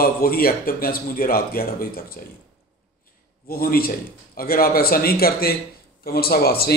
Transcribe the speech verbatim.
वही एक्टिवनेस मुझे रात ग्यारह बजे तक चाहिए, वो होनी चाहिए। अगर आप ऐसा नहीं करते, कमर साहब हंस रहे